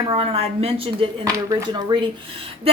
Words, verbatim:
on, and I mentioned it in the original reading, that